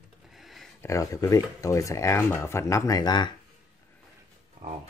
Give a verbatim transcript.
Đây rồi thưa quý vị, tôi sẽ mở phần nắp này ra. Ồ.